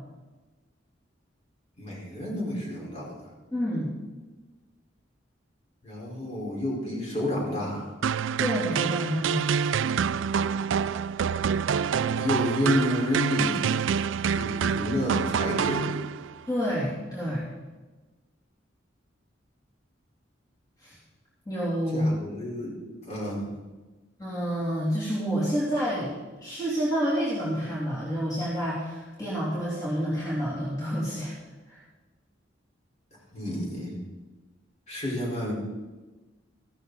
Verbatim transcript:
每个人都会使用到的，然后又比手掌大，对，又因人而异，不同的材质，对对，有，加工的，嗯，嗯，就是我现在视线范围内就能看到，就是我现在在电脑播放器我就能看到这种东西。你视线范围